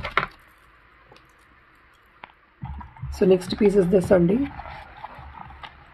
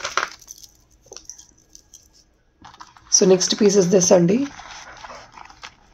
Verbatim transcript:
So next piece is this andi.